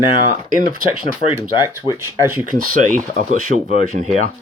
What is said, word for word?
Now, in the Protection of Freedoms Act, which, as you can see, I've got a short version here,